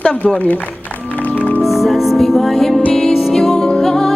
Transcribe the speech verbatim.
та в домі. Заспіваєм пісню.